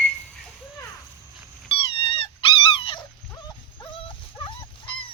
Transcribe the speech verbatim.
(no speech)